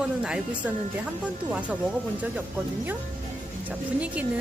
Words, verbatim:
거는 알고 있었는데 한 번도 와서 먹어본 적이 없거든요. 자, 분위기는